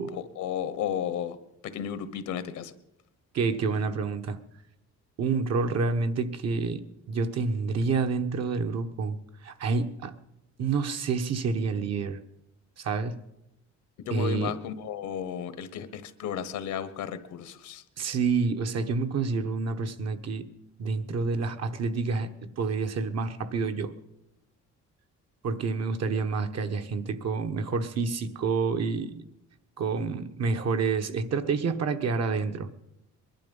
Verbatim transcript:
o, o pequeño grupito en este caso? Qué, qué buena pregunta. Un rol realmente que yo tendría dentro del grupo. Ay, ah, no sé si sería el líder, ¿sabes? Yo me voy más Eh, como el que explora, sale a buscar recursos. sí, o sea, yo me considero una persona que dentro de las atléticas podría ser más rápido yo, porque me gustaría más que haya gente con mejor físico y con mejores estrategias para quedar adentro.